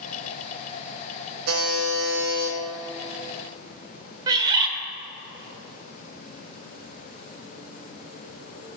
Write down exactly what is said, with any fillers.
(no speech)